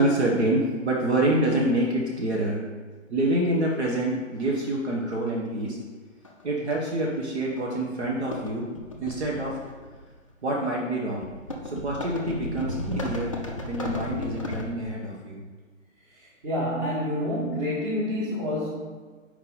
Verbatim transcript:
uncertain, but worrying doesn't make it clearer. Living in the present gives you control and peace. It helps you appreciate what's in front of you instead of what might be wrong. So positivity becomes easier when your mind isn't running ahead of you. Yeah, and you know, creativity is also